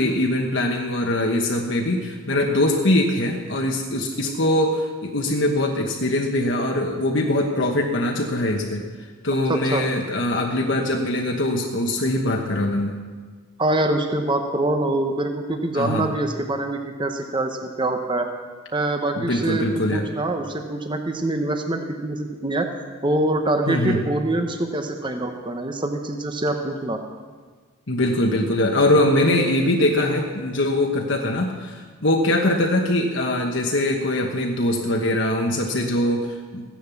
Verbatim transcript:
Event planning और ये सब में भी। मेरा दोस्त भी एक है और इस उस, इसको उसी में बहुत एक्सपीरियंस भी है और वो भी बहुत प्रॉफिट बना चुका है इसमें। तो अच्छा अच्छा। मैं अगली बार जब मिलेंगे तो उस, उससे ही बात कराऊंगा। हाँ यार, उससे बात करवाओ ना वो मेरे को, क्योंकि हाँ जानना भी है हाँ, इसके बारे में कि कैसे क्या इसमें क्या होता है। अ, बाकी उससे बिल्कुल बिल्कुल यार। पूछना उससे पूछना कि इसमें इन्वेस्टमेंट कितनी से कितनी है, और हम्म टारगेटेड हम्म ऑडियंस को कैसे फाइंड आउट करना है, ये सभी चीज़ों से आप पूछना। बिल्कुल बिल्कुल यार। और मैंने ये भी देखा है, जो वो करता था ना, वो क्या करता था कि अ, जैसे कोई अपने दोस्त वगैरह उन सबसे जो